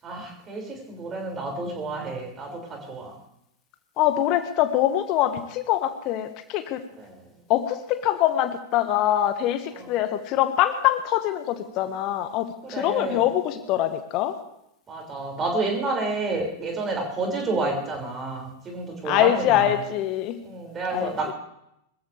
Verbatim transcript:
아, 데이식스 노래는 나도 좋아해. 나도 다 좋아. 아, 노래 진짜 너무 좋아. 미친 것 같아. 특히 그 네. 어쿠스틱한 것만 듣다가 데이식스에서 드럼 빵빵 터지는 거 듣잖아. 아, 그래. 드럼을 배워보고 싶더라니까. 맞아. 나도 옛날에 예전에 나 버즈 좋아했잖아. 지금도 좋아하지만. 알지, 알지. 응, 내가 그래서 나